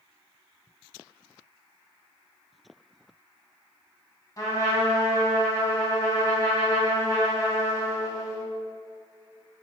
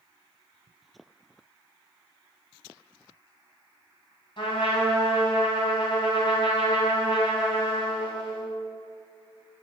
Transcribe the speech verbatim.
(no speech)